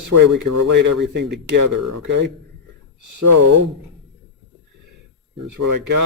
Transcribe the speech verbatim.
This way we can relate everything together, okay? So, here's what I got.